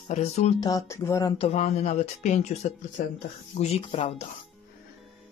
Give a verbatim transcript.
Rezultat gwarantowany nawet w pięciuset procentach. Guzik, prawda?